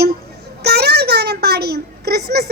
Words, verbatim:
Carol ഗാനം പാടിയും Christmas